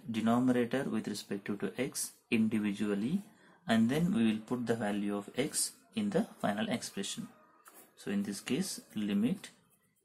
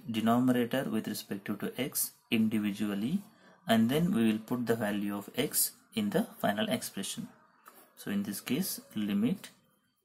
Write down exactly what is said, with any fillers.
denominator with respect to x individually, and then we will put the value of x in the final expression. So in this case, limit